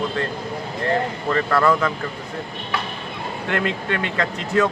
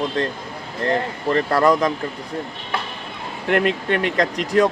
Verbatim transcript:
করে তারাও দান করতেছে, প্রেমিক প্রেমিকা চিঠিও